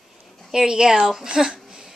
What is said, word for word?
Here you go.